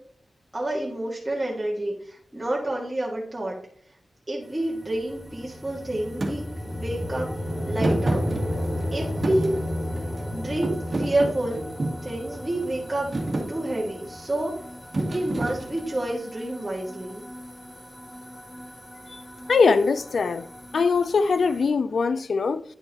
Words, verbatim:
our emotional energy, not only our thought. If we dream peaceful thing, we wake up lighter. If we dream fearful things, we wake up too heavy. So we must be choice dream wisely. I understand. I also had a dream once, you know,